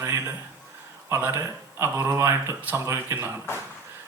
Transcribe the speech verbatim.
വളരെ അപൂർവമായിട്ട് സംഭവിക്കുന്നതാണ്.